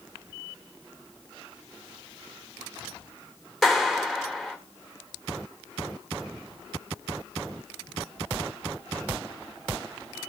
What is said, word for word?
(no speech)